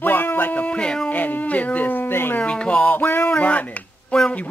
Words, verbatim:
walk like a pimp, and he did this thing we call rhyming. He